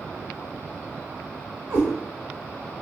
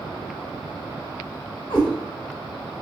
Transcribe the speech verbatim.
(no speech)